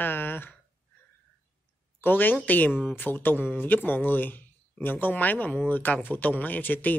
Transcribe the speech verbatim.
à, cố gắng tìm phụ tùng giúp mọi người. Những con máy mà mọi người cần phụ tùng đó, em sẽ tìm